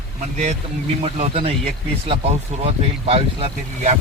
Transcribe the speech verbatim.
म्हणजे मी म्हटलं होतं ना, एकवीस ला पाऊस सुरुवात होईल, बावीस ला तरी या